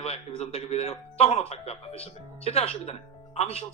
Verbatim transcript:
Activism থেকে বিদায় তখনও থাকবে আপনাদের সাথে, সেটা অসুবিধা নেই। আমি